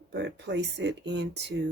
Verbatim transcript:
but place it into